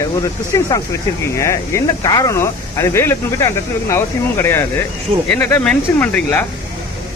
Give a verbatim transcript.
ஒரு Christian songs வச்சிருக்கீங்க, என்ன காரணம்? அது வெளியில போயிட்டு அந்த இடத்துல வைக்கணும் அவசியமும் கிடையாது. என்னதான் மென்ஷன் பண்றீங்களா?